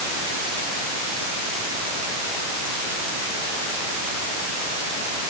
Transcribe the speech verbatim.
(no speech)